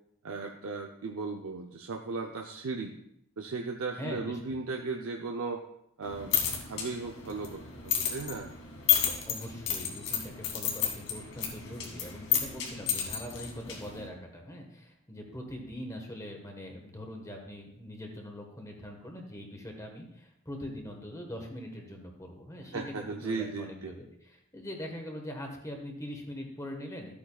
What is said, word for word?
আ একটা কি বলবো যে সফলতার সিঁড়ি। তো সেক্ষেত্রে আসলে হ্যাঁ, নিশ্চয়ই। রুটিনটাকে যেকোনো আ ভাবেই হোক ফলো করতে হবে, তাই না? অবশ্যই রুটিনটাকে ফলো করা কিন্তু অত্যন্ত জরুরি এবং যেটা বলছিলাম যে ধারাবাহিকতা বজায় রাখাটা, হ্যাঁ? যে প্রতিদিন আসলে মানে ধরুন যে আপনি নিজের জন্য লক্ষ্য নির্ধারণ করলেন যে এই বিষয়টা আমি প্রতিদিন অন্তত দশ মিনিটের জন্য পড়ব, হ্যাঁ? সেটা কিন্তু জি, ধরে রাখা জি, অনেক জি। জরুরি। এই যে দেখা গেল যে আজকে আপনি ত্রিশ মিনিট পড়ে নিলেন